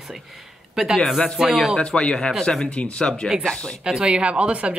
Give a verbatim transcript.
But that's yeah, that's still, why you that's why you have seventeen subjects. Exactly. That's if, why you have all the subjects.